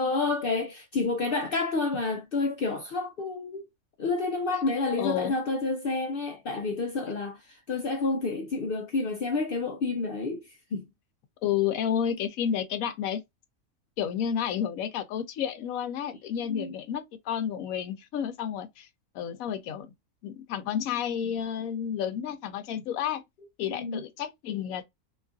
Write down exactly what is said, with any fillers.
có cái chỉ một cái đoạn cắt thôi mà tôi kiểu khóc ướt hết nước mắt. Đấy là lý do tại Ồ, sao tôi chưa xem ấy, tại vì tôi sợ là tôi sẽ không thể chịu được khi mà xem hết cái bộ phim đấy. ừ em ơi, cái phim đấy, cái đoạn đấy kiểu như nó ảnh hưởng đến cả câu chuyện luôn á, tự nhiên thì mẹ mất cái con của mình xong rồi ừ, xong rồi kiểu thằng con trai ờ, lớn này, thằng con trai giữa ấy, thì lại tự trách mình là